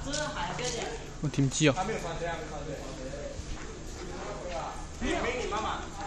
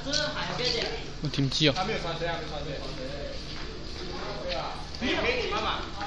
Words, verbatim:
我挺急啊。还没有发现，还没发现。你陪你妈妈。